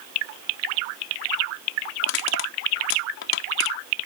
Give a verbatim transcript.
(no speech)